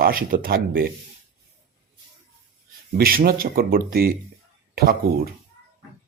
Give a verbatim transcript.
পাশে তো থাকবে। বিশ্বনাথ চক্রবর্তী ঠাকুর